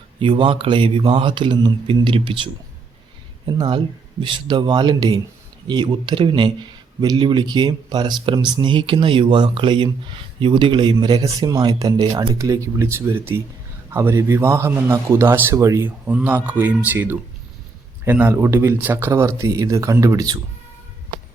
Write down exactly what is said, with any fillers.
യുവാക്കളെ വിവാഹത്തിൽ നിന്നും പിന്തിരിപ്പിച്ചു. എന്നാൽ വിശുദ്ധ വാലന്റൈൻ ഈ ഉത്തരവിനെ വെല്ലുവിളിക്കുകയും പരസ്പരം സ്നേഹിക്കുന്ന യുവാക്കളെയും യുവതികളെയും രഹസ്യമായി തൻ്റെ അടുക്കിലേക്ക് വിളിച്ചു വരുത്തി അവരെ വിവാഹമെന്ന കുദാശ വഴി ഒന്നാക്കുകയും ചെയ്തു. എന്നാൽ ഒടുവിൽ ചക്രവർത്തി ഇത് കണ്ടുപിടിച്ചു.